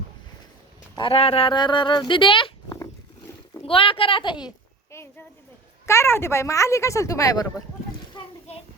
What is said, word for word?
अरे अरे अरे अरे दिदे गोळा करा आता ही काय राहते बाई मग आली कशाला तू माझ्या बरोबर